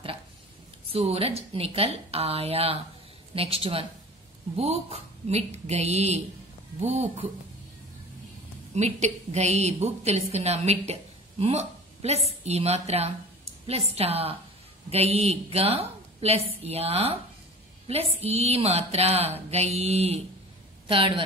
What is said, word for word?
सूरज निकल आया। Next one, भूख मिट गई। भूख मिट गई, भूख तेलुसुकुन्ना मिट म प्लस ई मात्र प्लस टा, गई ग प्लस या प्लस ई मात्र गई। Third one,